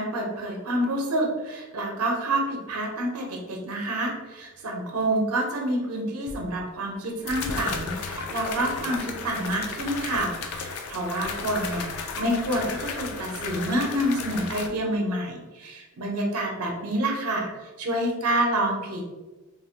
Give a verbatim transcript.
เปิดเผยความรู้สึกแล้วก็ข้อผิดพลาดตั้งแต่เด็กๆนะคะสังคมก็จะมีพื้นที่สำหรับความคิดสร้างสรรค์และรับความคิดต่างมากขึ้นค่ะเพราะว่าคนเนี่ยไม่ควรที่จะถูกตัดสินเมื่อนำเสนอไอเดียใหม่ๆบรรยากาศแบบนี้ล่ะค่ะช่วยกล้าลองผิด